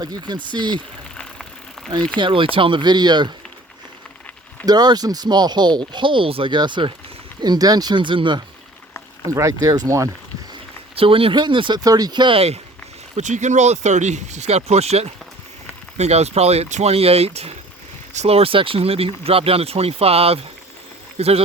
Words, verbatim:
Like you can see, and you can't really tell in the video, there are some small hole, holes, I guess, or indentions in the, and right there's one. So when you're hitting this at thirty K, which you can roll at thirty, just gotta push it. I think I was probably at twenty-eight. Slower sections maybe drop down to twenty-five, because there's a